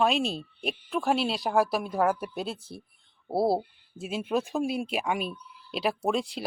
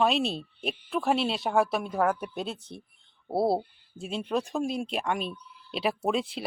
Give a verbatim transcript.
হয়নি, একটুখানি নেশা হয়তো আমি ধরাতে পেরেছি। ও যেদিন প্রথম দিনকে আমি এটা করেছিলাম